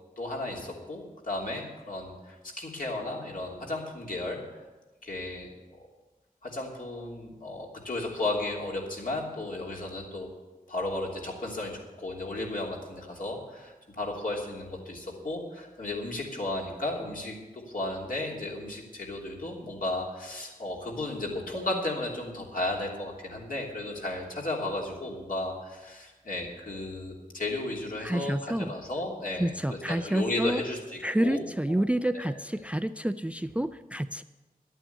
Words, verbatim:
또 하나 있었고, 그 다음에 그런 스킨케어나 이런 화장품 계열, 이렇게 화장품 어, 그쪽에서 구하기 어렵지만 또 여기서는 또 바로바로 바로 이제 접근성이 좋고 이제 올리브영 같은 데 가서 좀 바로 구할 수 있는 것도 있었고, 그다음에 이제 음식 좋아하니까 음식도 구하는데 이제 음식 재료들도 뭔가 어, 그분은 이제 뭐 통관 때문에 좀 더 봐야 될 것 같긴 한데 그래도 잘 찾아봐가지고 뭔가 네, 그 재료 위주로 해서 가셔서 가져가서 네, 그렇죠. 그래서 요리도 가셔서 해줄 수도 있고 그렇죠. 요리를 네. 같이 가르쳐 주시고 같이